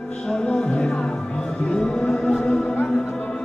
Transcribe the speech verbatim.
Szalony